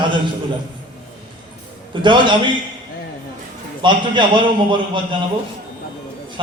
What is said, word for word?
তো যাই হোক আমি বাচ্চাকে আবারও মোবারকবাদ জানাবো।